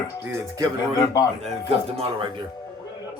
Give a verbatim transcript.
Yeah, Kevin, their body. And Guatemala right there.